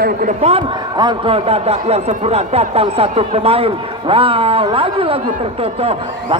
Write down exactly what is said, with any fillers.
ke depan, kontrol dada yang sempurna, datang satu pemain. Wow, lagi-lagi terkecoh.